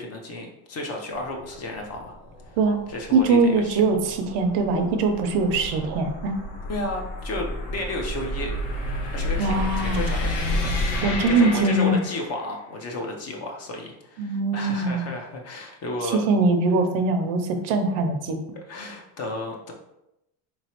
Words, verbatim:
能进最少去二十五次健身房吧。对啊，一周也只有七天，对吧？一周不是有十天？嗯。对啊，就练六休一，是个挺挺正常的。我真的这是我的计划啊，我这是我的计划，所以。嗯、如果谢谢你与我分享如此震撼的计划。等等。